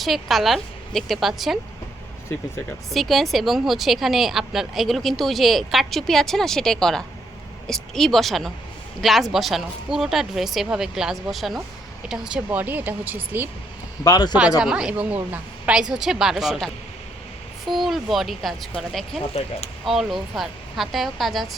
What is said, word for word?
সে colour দেখতে পাচ্ছেন sequence এবং হচ্ছে এখানে আপনার এগুলো কিন্তু ওই যে কাটচুপি আছে না সেটাই করা, ই বসানো, গ্লাস বসানো, পুরোটা ড্রেস এভাবে গ্লাস বসানো। এটা হচ্ছে বডি, এটা হচ্ছে স্লিভ, বারোশো টাকা পাজামা এবং ওড়না। প্রাইস হচ্ছে বারোশো টাকা। ফুল বডি কাজ করা, দেখেন অল ওভার, হাতায়ও কাজ আছে।